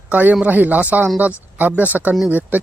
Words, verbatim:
कायम राहील असा अंदाज अभ्यासकांनी व्यक्त